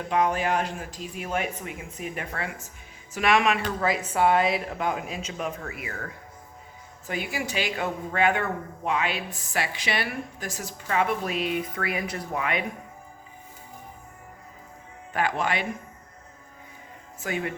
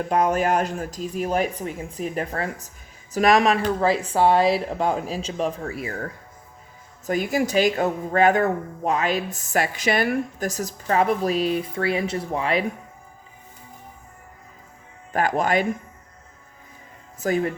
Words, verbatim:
the balayage and the T Z light so we can see a difference. So now I'm on her right side, about an inch above her ear. So you can take a rather wide section. This is probably three inches wide. That wide. So you would